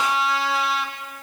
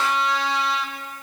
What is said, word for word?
(no speech)